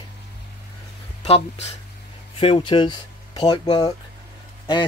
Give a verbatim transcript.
pumps, filters, pipework, air